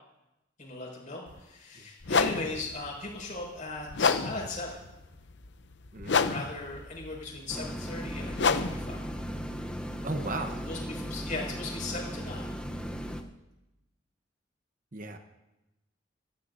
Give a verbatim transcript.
You know, let them know. Anyways, uh, people show up at not at seven. Mm-hmm. Rather anywhere between seven thirty and eight forty-five. Oh wow. It's supposed to be from, yeah, it's supposed to be seven to nine. Yeah.